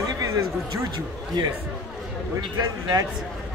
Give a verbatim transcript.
If it is good juju, yes. When it says that